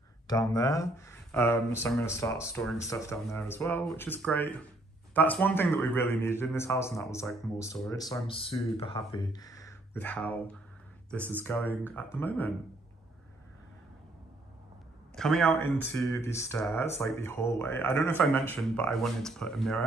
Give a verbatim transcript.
down there. Um, so I'm going to start storing stuff down there as well, which is great. That's one thing that we really needed in this house, and that was like more storage. So I'm super happy with how this is going at the moment. Coming out into the stairs, like the hallway, I don't know if I mentioned, but I wanted to put a mirror